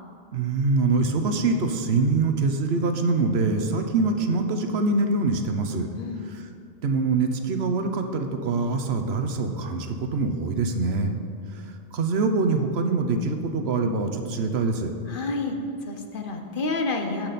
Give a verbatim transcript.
うーん、あの忙しいと睡眠を削りがちなので、最近は決まった時間に寝るようにしてます。うん。でもあの寝つきが悪かったりとか、朝だるさを感じることも多いですね。風邪予防に他にもできることがあればちょっと知りたいです。はい。そしたら手洗いや